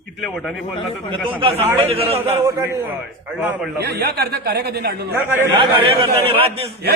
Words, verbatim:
कितल्या वोटांनी पडला तो तुमकां सांगता. या कार्यकर्त्यांनी हाडलो